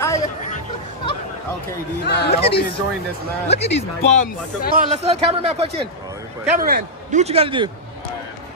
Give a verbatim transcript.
Okay, D, man. I hope you're enjoying this, man. Look at these bums. Come on, let's let the cameraman punch in. Oh, cameraman, do what you gotta do.